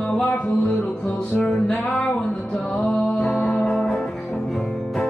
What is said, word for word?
My wife a little closer now in the dark.